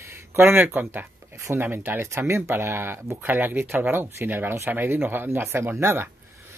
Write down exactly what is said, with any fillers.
Coronel Contact, fundamentales también para buscar la crista al varón. Sin el varón se ha medido y no, no hacemos nada.